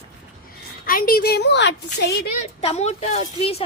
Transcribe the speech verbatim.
and ఇవేమో అటు side tomato trees